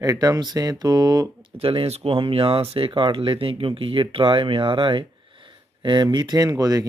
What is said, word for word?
Atoms हैं। तो चलें इसको हम यहाँ से काट लेते हैं क्योंकि ये ट्राई में आ रहा है। मीथेन को देखें,